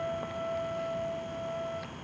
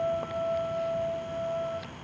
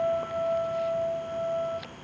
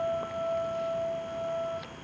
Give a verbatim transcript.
(no speech)